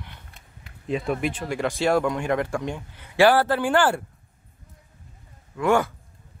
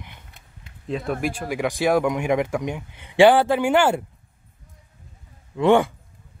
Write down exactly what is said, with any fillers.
Y estos bichos desgraciados vamos a ir a ver también. ¿Ya van a terminar? ¡Oh!